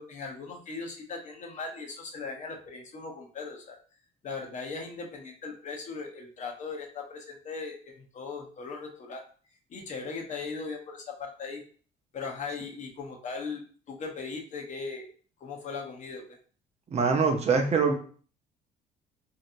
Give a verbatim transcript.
en algunos que he ido sí te atienden mal y eso se le daña la experiencia a uno completo, o sea, la verdad ya es independiente del precio, el, el trato debería estar presente en, todo, en todos los restaurantes. Y chévere que te haya ido bien por esa parte ahí, pero ajá, y, y como tal, ¿tú qué pediste? ¿Qué, cómo fue la comida? ¿Qué? Mano, sabes que lo,